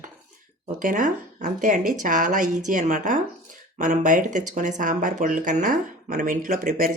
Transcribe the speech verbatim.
ఓకేనా, అంతే అండి, చాలా ఈజీ అనమాట. మనం బయట తెచ్చుకునే సాంబార్ పొడుల కన్నా మనం ఇంట్లో ప్రిపేర్